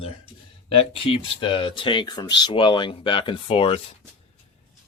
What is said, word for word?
there. That keeps the tank from swelling back and forth.